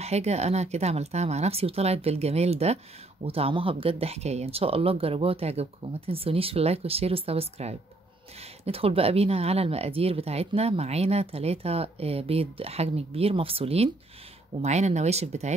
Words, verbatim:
حاجة انا كده عملتها مع نفسي وطلعت بالجمال ده وطعمها بجد حكاية. ان شاء الله تجربوها وتعجبكم. ما تنسونيش في اللايك والشير والسبسكرايب. ندخل بقى بينا على المقادير بتاعتنا. معانا ثلاثة بيض حجم كبير مفصولين، ومعانا النواشف بتاعتنا